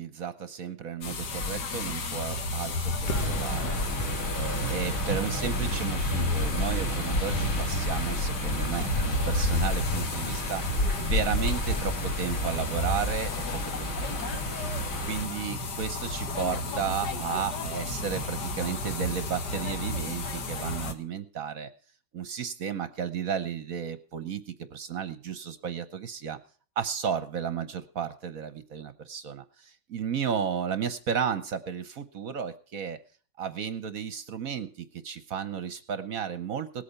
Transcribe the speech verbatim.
utilizzata sempre nel modo corretto non può altro che trovare. E per un semplice motivo, noi al giorno d'oggi passiamo, secondo me, personale punto di vista, veramente troppo tempo a lavorare e troppo tempo a dormire. Quindi questo ci porta a essere praticamente delle batterie viventi che vanno a alimentare un sistema che, al di là delle idee politiche, personali, giusto o sbagliato che sia, assorbe la maggior parte della vita di una persona. Il mio, la mia speranza per il futuro è che, avendo degli strumenti che ci fanno risparmiare molto